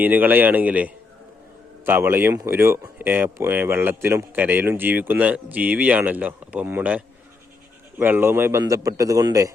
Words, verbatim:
മീനുകളെയാണെങ്കിൽ തവളയും ഒരു വെള്ളത്തിലും കരയിലും ജീവിക്കുന്ന ജീവിയാണല്ലോ. അപ്പോൾ നമ്മുടെ വെള്ളവുമായി ബന്ധപ്പെട്ടത് കൊണ്ട്